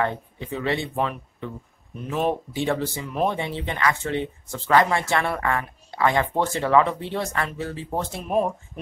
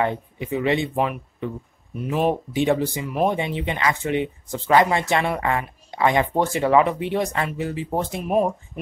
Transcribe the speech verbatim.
If you really want to know D W Sim more, then you can actually subscribe my channel, and I have posted a lot of videos and will be posting more.